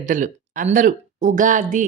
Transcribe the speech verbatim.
పెద్దలు అందరూ ఉగాది